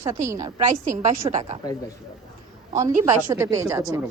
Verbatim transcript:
সাথে inner, price same বাইশশো টাকা, প্রাইস বাইশশো টাকা অনলি, বাইশশো তে পেয়ে যাচ্ছেন।